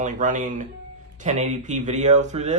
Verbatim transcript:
only running ten eighty p video through this.